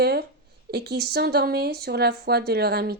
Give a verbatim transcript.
et qui s'endormaient sur la foi de leur amitié.